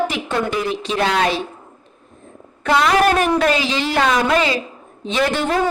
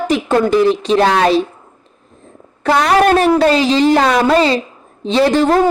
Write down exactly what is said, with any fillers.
நடத்திக் கொண்டிருக்கிறாய். காரணங்கள் இல்லாமல் எதுவும்